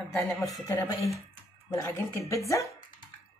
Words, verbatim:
هبدا نعمل فطيره بقى ايه من عجينه البيتزا.